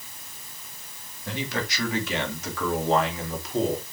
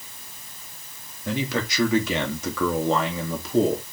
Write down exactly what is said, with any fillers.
Then he pictured again the girl lying in the pool,